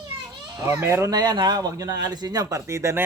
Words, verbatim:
Oh, meron na yan ha. Huwag nyo nang alisin yan. Partida na yan.